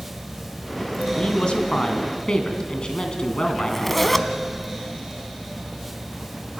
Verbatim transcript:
He was her prime favorite, and she meant to do well by him.